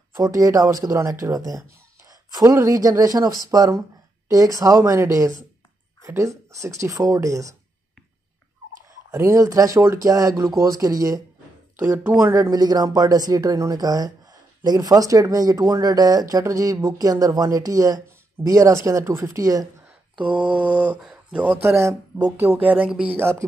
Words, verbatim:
अड़तालीस आवर्स के दौरान एक्टिव रहते हैं। Full regeneration of sperm takes how many days? It is sixty four days. Renal threshold क्या है ग्लूकोज के लिए? तो ये टू हंड्रेड मिलीग्राम पर डेसीलीटर इन्होंने कहा है, लेकिन फर्स्ट एड में ये टू हंड्रेड है, चैटर्जी बुक के अंदर वन एटी है, बी आर एस के अंदर टू फिफ्टी है। तो जो ऑथर हैं बुक के वो कह रहे हैं कि भाई आपकी